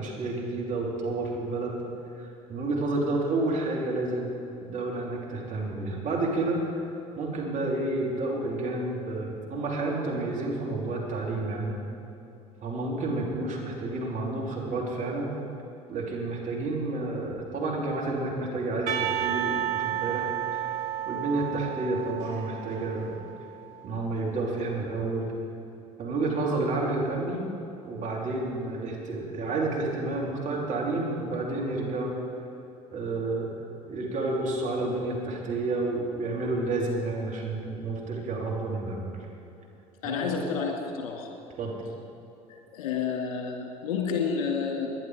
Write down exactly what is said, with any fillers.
أشياء جديدة وتطور في البلد. من وجهة نظري دوت أول حاجة لازم الدولة إنك تهتم بيها. بعد كده ممكن بقى إيه يبدأوا بالجانب، هم الحقيقة متميزين في موضوع التعليم يعني، هم ممكن ما يكونوش محتاجين، هم عندهم خبرات فعلا، لكن محتاجين طبعا الجامعات اللي هناك محتاجة عايزة تأهيل، واخد بالك، والبنية التحتية طبعا محتاجة إن هم يبدأوا فيها من الأول. فمن وجهة نظري العمل الأمني، وبعدين الاهت- إعادة الاهتمام بقطاع التعليم، وبعدين يرجعوا آه، يرجعوا يبصوا على البنية التحتية ويعملوا اللازم يعني عشان الأمور ترجع أفضل من الأول. انا عايز اقترح عليك اقتراح. اتفضل. آه، ممكن آه،